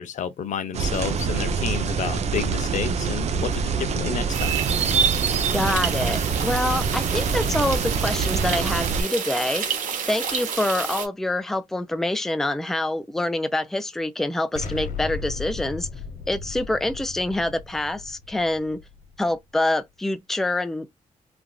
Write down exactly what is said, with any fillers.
help remind themselves and their teams about big mistakes and what to do differently next time. Got it. Well, I think that's all of the questions that I had for you today. Thank you for all of your helpful information on how learning about history can help us to make better decisions. It's super interesting how the past can help uh, future and